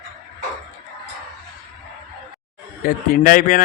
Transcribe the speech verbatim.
తిండి అయిపోయినా